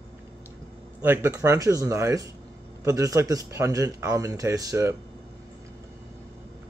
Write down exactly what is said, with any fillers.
Like, the crunch is nice, but there's, like, this pungent almond taste to it.